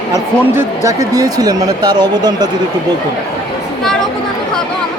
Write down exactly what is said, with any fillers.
আর phone যে যাকে দিয়েছিলেন মানে তার অবদানটা যদি একটু বলতেন। তার অবদান ভালো, আমার